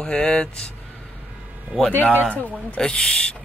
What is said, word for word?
Hits. Whatnot. Did get to one, two.